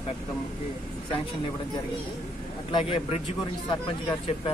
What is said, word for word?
కట్టడంకి శాంక్షన్లు ఇవ్వడం జరిగింది. అట్లాగే బ్రిడ్జ్ గురించి సర్పంచ్ గారు చెప్పారు.